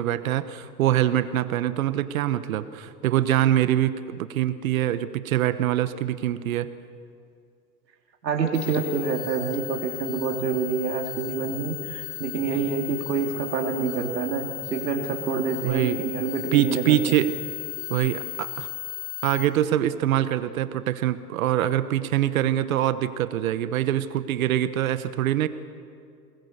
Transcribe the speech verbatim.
बैठा है वो हेलमेट ना पहने, तो मतलब क्या मतलब। देखो जान मेरी भी कीमती है, जो पीछे बैठने वाला है उसकी भी कीमती है। आगे पीछे का खेल रहता है भाई, प्रोटेक्शन तो बहुत जरूरी है आज के जीवन में। लेकिन यही है कि कोई इसका पालन नहीं करता ना, सिग्नल सब तोड़ देते हैं वही लेकिन हेलमेट भी नहीं पीछ लगाते। पीछे वही आ, आगे तो सब इस्तेमाल कर देते हैं प्रोटेक्शन, और अगर पीछे नहीं करेंगे तो और दिक्कत हो जाएगी भाई। जब स्कूटी गिरेगी तो ऐसा थोड़ी ना